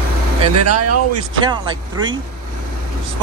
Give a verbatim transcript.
And then I always count like three